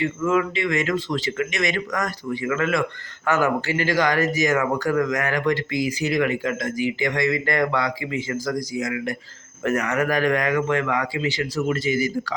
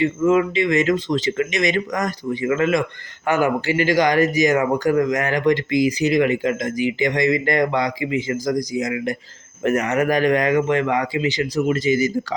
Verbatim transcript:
സൂക്ഷിക്കേണ്ടി വരും സൂക്ഷിക്കേണ്ടി വരും ആ സൂക്ഷിക്കണമല്ലോ. ആ നമുക്കിനി ഒരു കാര്യം ചെയ്യാം, നമുക്ക് നേരെ പോയിട്ട് പി സിയിൽ കളിക്കാം കേട്ടോ. ജി ടി എ ഫൈവിൻ്റെ ബാക്കി മിഷൻസൊക്കെ ചെയ്യാനുണ്ട്. അപ്പോൾ ഞാനെന്തായാലും വേഗം പോയി ബാക്കി മിഷൻസും കൂടി ചെയ്തിരുന്നു